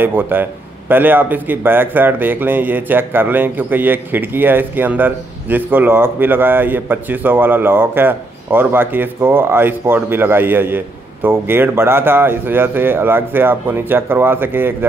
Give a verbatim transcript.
होता है। पहले आप इसकी बैक साइड देख लें, ये चेक कर लें, क्योंकि ये खिड़की है इसके अंदर जिसको लॉक भी लगाया, ये पच्चीस सौ वाला लॉक है और बाकी इसको आई स्पॉट भी लगाई है। ये तो गेट बड़ा था, इस वजह से अलग से आपको नहीं चेक करवा सके। एक